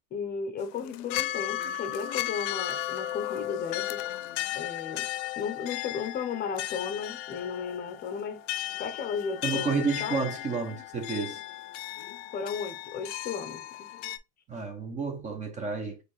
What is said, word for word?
E eu corri por um tempo, cheguei a fazer uma, uma corrida dessas. É, não, não, chegou, não foi uma maratona, nem uma meia maratona, mas foi aquela de oito. Uma corrida de quantos quilômetros que você fez? Foram oito, oito quilômetros. Ah, é uma boa quilometragem.